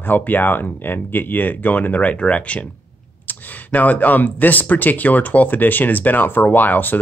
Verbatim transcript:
help you out and, and get you going in the right direction. Now, um, this particular twelfth edition has been out for a while, so